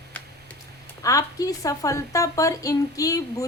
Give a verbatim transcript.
आपकी सफलता पर इनकी